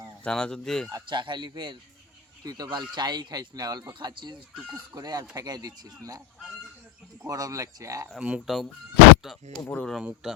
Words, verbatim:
জানাজুর দিয়ে আর চা খাইলি ফের তুই তো বাল চাই খাইস না, অল্প খাচ্ছিস টুকুস করে আর ফেঁকাই দিচ্ছিস না, গরম লাগছে। মুখটা মুখটা উপরে মুখটা